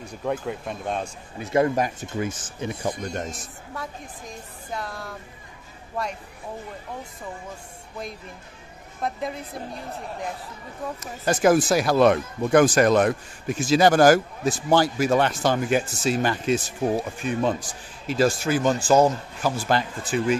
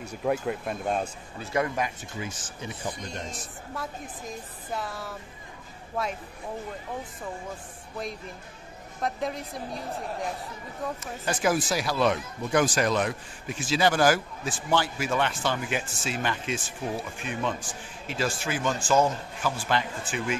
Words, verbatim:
He's a great, great friend of ours, and he's going back to Greece in a couple of days. Makis, his um, wife, also was waving, but there is a music there. Should we go first? Let's go and say hello. We'll go and say hello, because you never know, this might be the last time we get to see Makis for a few months. He does three months on, comes back for two weeks.